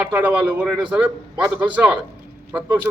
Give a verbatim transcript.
మాట్లాడే వాళ్ళు ఎవరైనా సరే మాతో కలిసి రావాలి. ప్రతిపక్ష